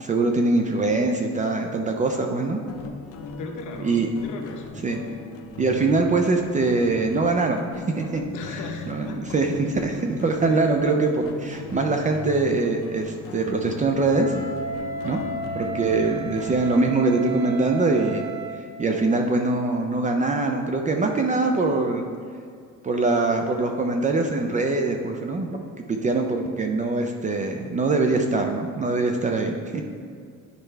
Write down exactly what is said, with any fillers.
seguro tienen influencia y tal, tanta cosa, pues, ¿no? Pero qué raro, qué Y raro eso. sí. Y al final, pues, este, no ganaron. No, sí, no ganaron, creo que por- más la gente eh, este, protestó en redes, ¿no? Porque decían lo mismo que te estoy comentando y, y al final, pues, no, no ganaron. Creo que más que nada por, por la, por los comentarios en redes, pues, ¿no? Que pitearon porque no, este, no debería estar, ¿no? No debería estar ahí.